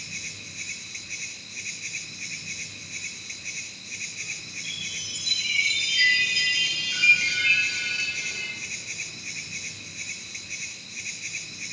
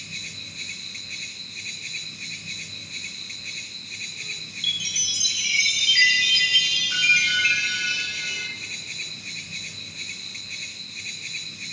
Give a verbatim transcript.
(no speech)